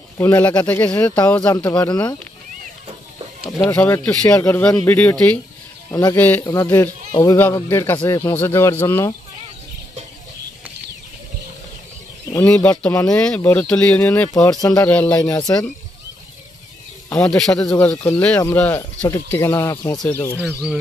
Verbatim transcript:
কোন এলাকা থেকে এসেছে তাও জানতে পারে না। আপনারা সবাই একটু শেয়ার করবেন ভিডিওটি, ওনাকে ওনাদের অভিভাবকদের কাছে পৌঁছে দেওয়ার জন্য। উনি বর্তমানে বড়তলী ইউনিয়নে পাওয়ারসান্ডা রেল লাইনে আছেন। আমাদের সাথে যোগাযোগ করলে আমরা সঠিক ঠিকানা পৌঁছে দেবো।